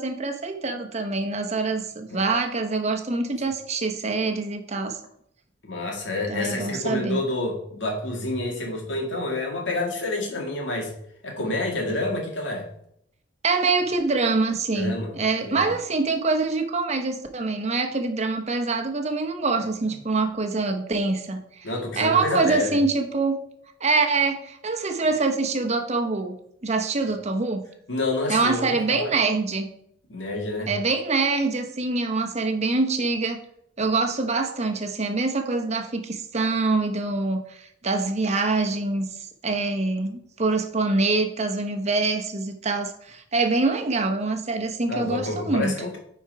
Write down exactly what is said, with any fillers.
sempre aceitando também. Nas horas vagas, eu gosto muito de assistir séries e tal. Massa, é- Então é essa que bom você comentou saber. do, da cozinha aí, você gostou então? É uma pegada diferente da minha, mas é comédia, é drama? O que que ela é? É meio que drama, assim. Drama. É, mas Legal. assim, tem coisas de comédia também. Não é aquele drama pesado que eu também não gosto, assim, tipo, uma coisa tensa. Não, tô É precisando de uma coisa coisa assim, leve. tipo. É. Eu não sei se você assistiu doutor Who. Já assistiu doutor Who? Não, não É assisti, uma mas eu série vou bem falar. nerd. Nerd, É né? bem nerd, assim, é uma série bem antiga. Eu gosto bastante, assim, é bem essa coisa da ficção e do, das viagens é, por os planetas, universos e tal. É bem legal, é uma série assim que Tá eu bom, gosto parece que muito. é um